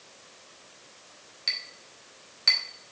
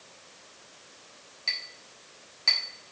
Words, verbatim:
(no speech)